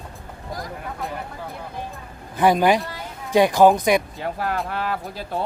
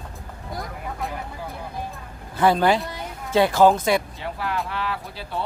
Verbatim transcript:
เห็นไหมแจกของเสร็จเสียงฟ้าพาคุณจะโต